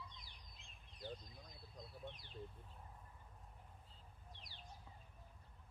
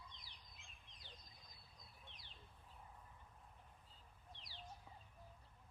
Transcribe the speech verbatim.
Ya di mana itu salah satu itu.